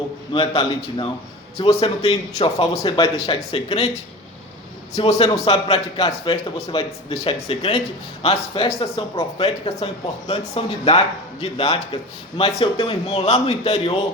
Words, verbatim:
não é talit não. Se você não tem shofar, você vai deixar de ser crente? Se você não sabe praticar as festas, você vai deixar de ser crente? As festas são proféticas, são importantes, são didáticas. Mas se eu tenho um irmão lá no interior